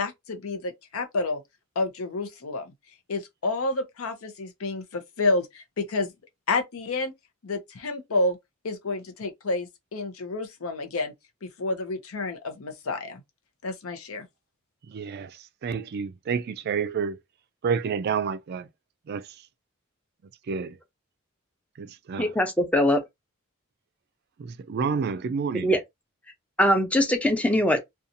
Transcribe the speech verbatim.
back to be the capital of Jerusalem. It's all the prophecies being fulfilled, because at the end, the temple is going to take place in Jerusalem again before the return of Messiah. That's my share. Yes, thank you. Thank you, Terry, for breaking it down like that. That's that's good. Good stuff. Hey, Pastor Philip. Who's that? Rana, good morning. Yeah. Um, just to continue what